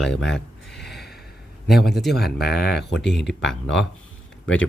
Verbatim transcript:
เลยมากในวันจันทร์ที่ผ่านมาคนที่เฮงที่ปังเนาะไม่ว่าจะ